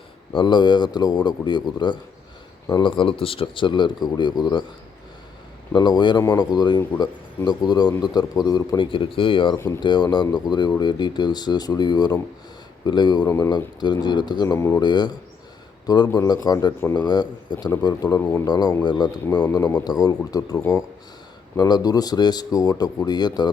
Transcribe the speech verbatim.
நல்ல வேகத்தில் ஓடக்கூடிய குதிரை, நல்ல கழுத்து ஸ்ட்ரக்சரில் இருக்கக்கூடிய குதிரை, நல்ல உயரமான குதிரையும் கூட. இந்த குதிரை வந்து தற்போது விற்பனைக்கு இருக்குது. யாருக்கும் தேவைன்னா அந்த குதிரையுடைய டீட்டெயில்ஸு, சுழி விவரம், விலை விவரம் எல்லாம் தெரிஞ்சுக்கிறதுக்கு நம்மளுடைய தொடர்பு எல்லாம் கான்டாக்ட் பண்ணுங்கள். எத்தனை பேர் தொடர்பு கொண்டாலும் அவங்க எல்லாத்துக்குமே வந்து நம்ம தகவல் கொடுத்துட்ருக்கோம். நல்லா துருஸ் ரேஸ்க்கு ஓட்டக்கூடிய தர